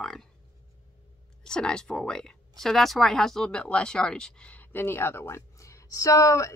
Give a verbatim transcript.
barn. It's a nice four-way. So that's why it has a little bit less yardage than the other one. So